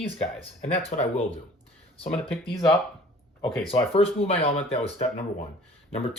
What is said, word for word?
these guys, and that's what I will do. So I'm going to pick these up. Okay, so I first moved my element. That was step number one. Number